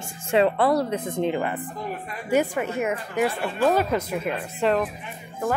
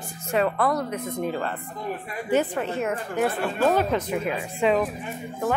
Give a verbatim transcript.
So all of this is new to us. This right here, there's a roller coaster here. So the